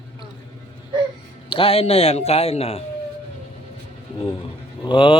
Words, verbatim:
Kain na yan, kain na. Oh. Oh.